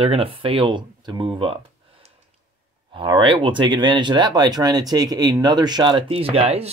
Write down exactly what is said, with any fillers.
they're going to fail to move up. All right, we'll take advantage of that by trying to take another shot at these guys.